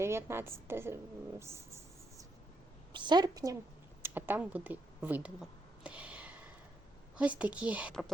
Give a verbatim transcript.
дев'ятнадцяте серпня, а там буде видно. Ось такі проблеми.